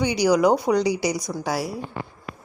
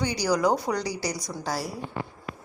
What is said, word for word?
వీడియోలో full details ఉంటాయి.